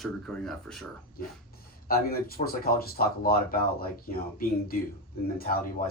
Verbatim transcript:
sugarcoating that for sure. Yeah. I mean, like, sports psychologists talk a lot about, like, you know, being due, and mentality-wise,